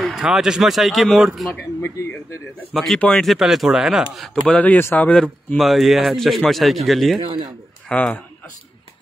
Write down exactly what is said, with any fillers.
हाँ चश्माशाही के मोड़ मक्की पॉइंट से पहले थोड़ा है ना, तो बता दो ये सामने इधर ये है चश्माशाही की गली है। हाँ